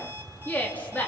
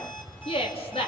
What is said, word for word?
Yeah, but